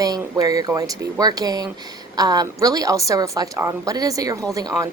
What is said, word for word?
where you're going to be working. Um, really also reflect on what it is that you're holding on